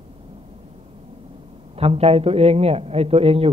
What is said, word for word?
ทำใจตัวเองเนี่ยไอ้ตัวเองอยู่